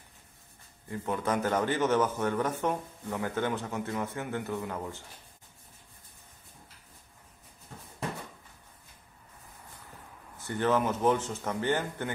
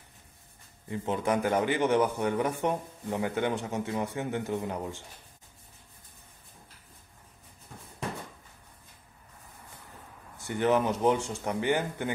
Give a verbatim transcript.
Importante el abrigo debajo del brazo, lo meteremos a continuación dentro de una bolsa. Si llevamos bolsos también, tiene